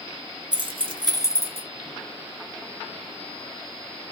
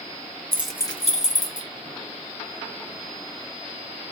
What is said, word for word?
(no speech)